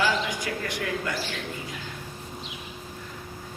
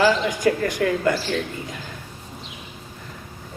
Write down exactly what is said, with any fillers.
Let's check this everybody here.